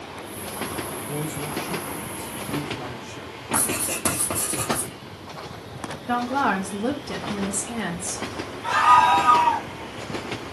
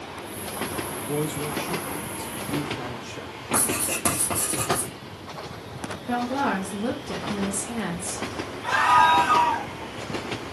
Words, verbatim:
Danglars looked at him askance.